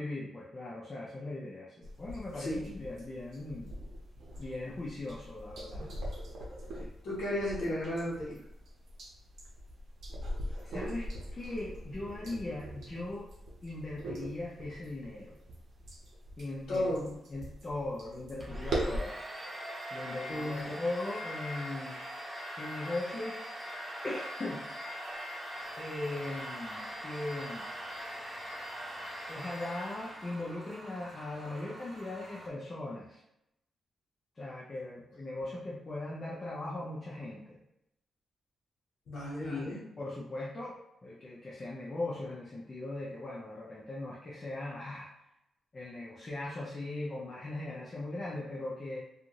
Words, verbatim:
vivir, pues claro, o sea, esa es la idea, sí. Bueno, me parece sí. bien, bien, bien juicioso, la verdad. ¿Tú qué harías si te ganaras la lotería? ¿Sabes qué yo haría? Yo invertiría ese dinero. En todo. En, en todo, lo invertiría todo. Lo invertiría todo en, en negocios. eh, eh, ojalá involucren a, a la mayor cantidad de personas. O sea, que negocios que puedan dar trabajo a mucha gente. Vale, vale. Por supuesto, que, que sean negocios en el sentido de que, bueno, de repente no es que sea ah, el negociazo así con márgenes de ganancia muy grandes, pero que